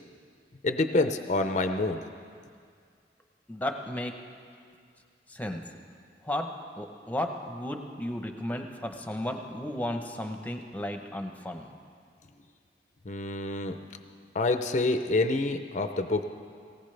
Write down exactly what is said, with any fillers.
It depends on my mood. That makes sense. What what would you recommend for someone who wants something light and fun? Mm, I'd say any of the book